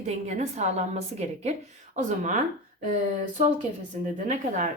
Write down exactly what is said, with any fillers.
dengenin sağlanması gerekir. O zaman e, sol kefesinde de ne kadar